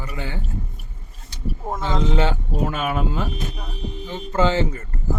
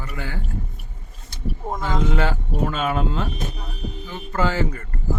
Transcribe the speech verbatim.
വളരെ നല്ല ഊണാണെന്ന് അഭിപ്രായം കേട്ടു.